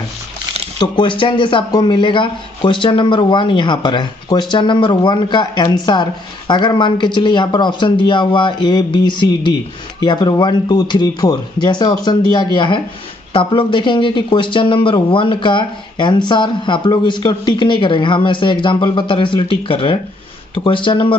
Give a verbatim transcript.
तो क्वेश्चन जैसे आपको मिलेगा, क्वेश्चन नंबर वन यहाँ पर है। क्वेश्चन नंबर वन का आंसर अगर मान के चलिए यहाँ पर ऑप्शन दिया हुआ ए बी सी डी या फिर वन टू थ्री फोर जैसे ऑप्शन दिया गया है, तो आप लोग देखेंगे कि क्वेश्चन नंबर वन का आंसर आप लोग इसको टिक नहीं करेंगे। हम ऐसे एग्जाम्पल बता रहे हैं इसलिए टिक कर रहे हैं। तो क्वेश्चन नंबर